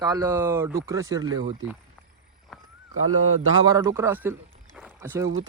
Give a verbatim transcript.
काल डुकरं शिरले होते. काल दहा बारा डुकरं असतील असे उत